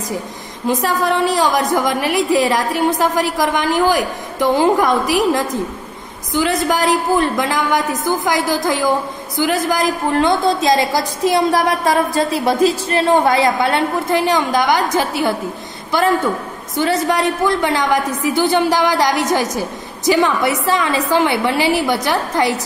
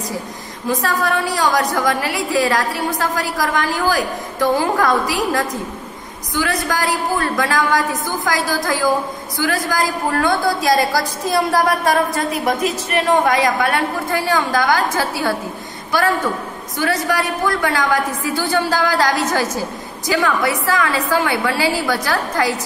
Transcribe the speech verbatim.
છે. મુસાફરોની અવર જવરને લીધે રાત્રિ મુસાફરી કરવાની હોય તો ઊંઘ આવતી નથી. સુરજબારી પુલ બનાવવાથી શું ફાયદો થયો? સુરજબારી પુલ નહોતો ત્યારે કચ્છથી અમદાવાદ તરફ જતી બધી જ ટ્રેનો વાયા પાલનપુર થઈને અમદાવાદ જતી હતી, પરંતુ સુરજબારી પુલ બનાવવાથી સીધું જ અમદાવાદ આવી જાય છે, જેમાં પૈસા અને સમય બંનેની બચત થાય છે.